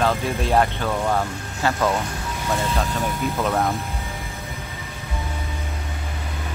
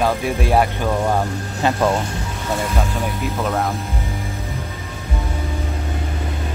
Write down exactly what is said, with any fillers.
I'll do the actual um, tempo when there's not so many people around.